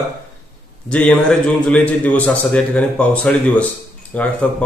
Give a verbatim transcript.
जे येणारे जून जुलैचे दिवस असतात या ठिकाणी पावसाळी दिवस अर्थात